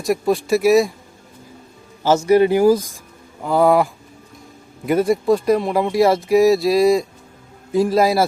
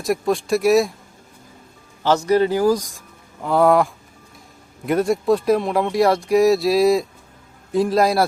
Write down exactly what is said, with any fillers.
Checkpost থেকে আজকের news. Gede চেকপোস্টে মোটামুটি আজকে যে ইনলাইন